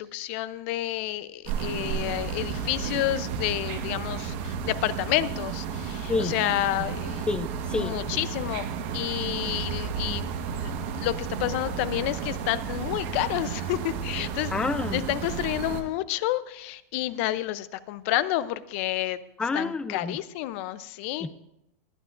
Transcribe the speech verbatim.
construcción de eh, edificios, de, digamos, de apartamentos. Sí, o sea, sí, sí. muchísimo. Y, y lo que está pasando también es que están muy caros. Entonces, ah. están construyendo mucho y nadie los está comprando porque están ah. carísimos, ¿sí?